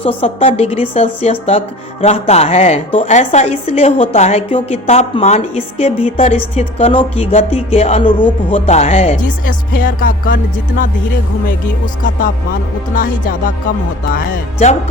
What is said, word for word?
एक सौ सत्तर डिग्री सेल्सियस तक रहता है। तो ऐसा इसलिए होता है क्योंकि तापमान इसके भीतर स्थित कणों की गति के अनुरूप होता है। जिस स्फीयर का कण जितना धीरे घूमेगी उसका तापमान उतना ही ज्यादा कम होता है। जब